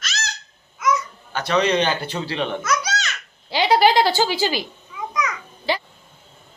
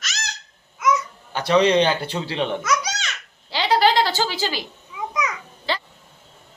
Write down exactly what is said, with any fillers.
আচ্ছা ওই একটা ছবি তুলে লাগবে। এই দেখো এই দেখো ছবি ছবি